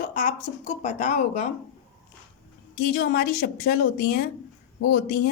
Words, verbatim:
तो आप सबको पता होगा कि जो हमारी शब्दशल होती हैं वो होती हैं